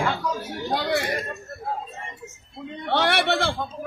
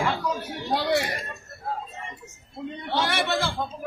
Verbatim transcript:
আকর্ষিত হবে।